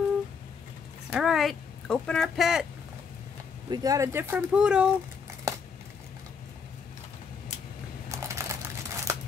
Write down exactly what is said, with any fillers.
All right, open our pet. We got a different poodle.